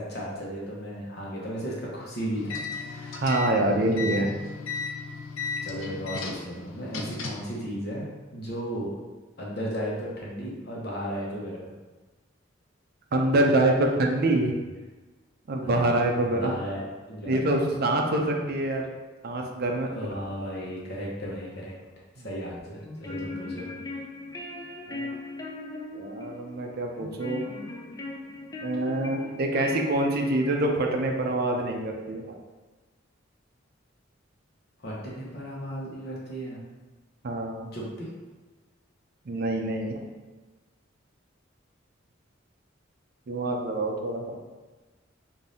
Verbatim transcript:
अच्छा अच्छा ये तो मैं आ गया था वैसे इसका खुशी भी था। हाँ यार ये भी है। चलो एक और पूछ लेता हूँ मैं, ऐसी कौन सी चीज़ है जो अंदर जाए तो ठंडी और बाहर आए तो गर्म। अंदर जाए तो ठंडी और बाहर हाँ आए तो गर्म। बाहर आए तो ये गर्म। तो सांस हो सकती है यार, सांस गर्म है। वाह भाई करेक्ट है भाई करेक्ट, सही आंसर। चलो तुम पूछो। यार मैं क्या पूछूं। अ, एक ऐसी कौन सी चीज है जो फटने पर आवाज नहीं करती। फटने पर आवाज नहीं करती है। हाँ। चुप्पी। नहीं नहीं, दिमाग लगाओ थोड़ा सा।